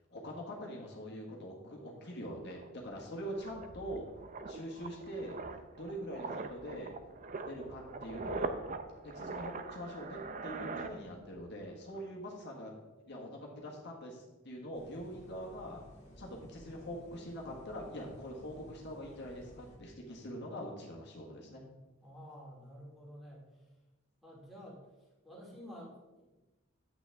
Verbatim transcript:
他の方にもそういうこと起き起きるよね。だからそれをちゃんと収集して、どれぐらいの頻度で出るかっていうのを、ね、筒に報告しましょうねっていうためにやってるので、そういうマサさんが、いや、お腹下したんですっていうのを病院側がちゃんと適切に報告していなかったら、いや、これ報告した方がいいんじゃないですかって指摘するのが内側の仕事ですね。ああ、なるほどね。あ、じゃあ、私今、